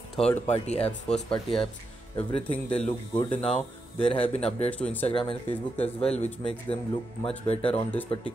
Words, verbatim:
third party apps, first party apps, everything, they look good now. There have been updates to Instagram and Facebook as well, which makes them look much better on this particular